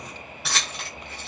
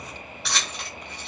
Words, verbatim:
(no speech)